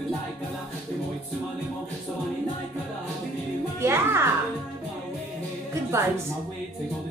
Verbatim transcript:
Yeah. Good vibes.